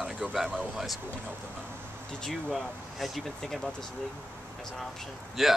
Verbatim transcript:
kind of go back to my old high school and help them out. Did you, uh, had you been thinking about this league as an option? Yeah.